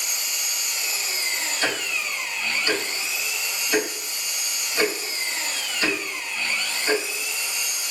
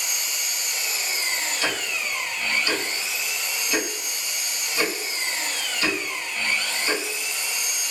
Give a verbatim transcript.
(no speech)